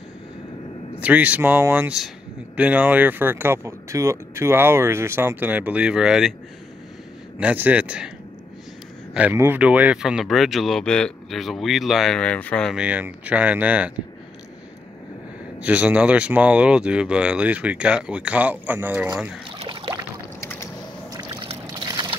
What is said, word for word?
Three small ones. Been out here for a couple, two, two hours or something, I believe already. And that's it. I moved away from the bridge a little bit. There's a weed line right in front of me. I'm trying that. Just another small little dude, but at least we got we caught another one.